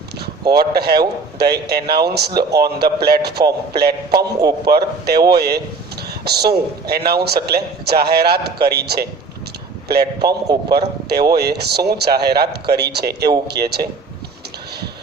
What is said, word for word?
What have they announced on the platform. Platform ઉપર તેઓએ શું એનાઉન્સ એટલે જાહેરાત કરી છે. પ્લેટફોર્મ ઉપર તેઓએ શું જાહેરાત કરી છે એવું કહે છે.